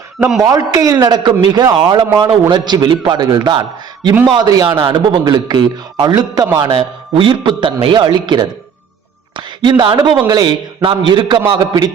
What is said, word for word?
நம் வாழ்க்கையில் நடக்கும் மிக ஆழமான உணர்ச்சி வெளிப்பாடுகள் தான் இம்மாதிரியான அனுபவங்களுக்கு அழுத்தமான உயிர்ப்புத்தன்மையை அளிக்கிறது. இந்த அனுபவங்களை நாம் இறுக்கமாக பிடித்து